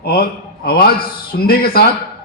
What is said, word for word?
और आवाज सुनने के साथ